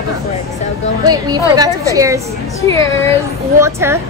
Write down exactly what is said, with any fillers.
So go on. Wait, we oh, forgot perfect. to cheers. Cheers. Water.